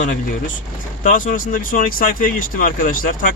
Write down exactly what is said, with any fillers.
kullanabiliyoruz. Daha sonrasında bir sonraki sayfaya geçtim arkadaşlar.